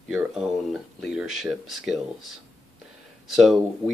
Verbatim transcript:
your own leadership skills. So we